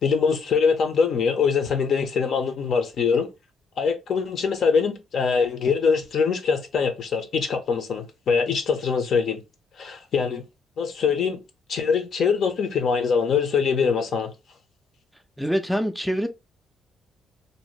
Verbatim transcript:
Dilim bunu söyleme tam dönmüyor. O yüzden sen benim demek istediğimi anladın varsayıyorum. Ayakkabının içine mesela benim e, geri dönüştürülmüş plastikten yapmışlar. İç kaplamasını veya iç tasarımını söyleyeyim. Yani nasıl söyleyeyim? Çevre, çevre dostu bir firma aynı zamanda. Öyle söyleyebilirim sana. Evet, hem çevre